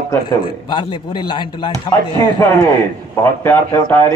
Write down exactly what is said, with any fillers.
करते हुए पूरी लाइन टू लाइन अच्छी सर्विस, बहुत प्यार से उठाया।